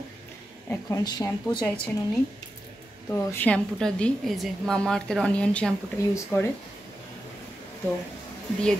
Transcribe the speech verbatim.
এখন শ্যাম্পু চাইছেন উনি, তো শ্যাম্পুটা দিই। এই যে মামা আর্থের অনিয়ন শ্যাম্পুটা ইউজ করে, তো দিয়ে